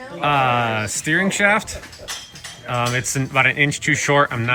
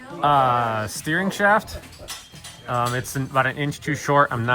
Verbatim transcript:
Uh, steering shaft. Um, it's about an inch too short. I'm not